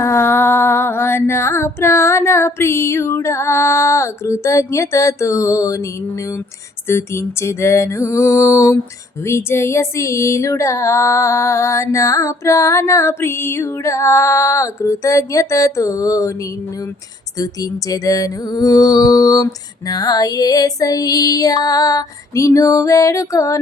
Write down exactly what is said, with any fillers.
నా ప్రాణ ప్రియుడా కృతజ్ఞతతో నిన్ను స్తుతించెదను. విజయశీలుడా నా ప్రాణ ప్రియుడా కృతజ్ఞతతో నిన్ను స్తుతించెదను. నా యేసయ్యా నిన్ను వేడుకొ